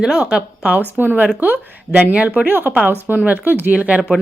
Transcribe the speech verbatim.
ఇందులో ఒక పావు స్పూన్ వరకు ధనియాల పొడి, ఒక పావు స్పూన్ వరకు జీలకర్ర పొడి